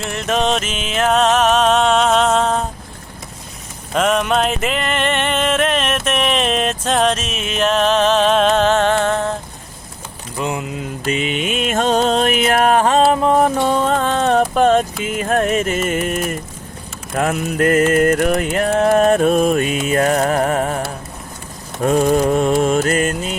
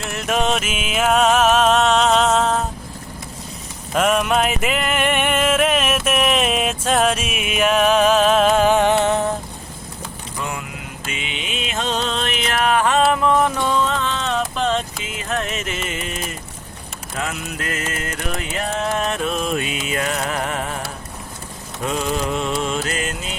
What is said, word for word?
দরিয়া আমায় দে রে দে ছাড়িয়া বন্দি হইয়া মনোয়া পাখি হায়রে কান্দে রইয়া রইয়া ওরে নি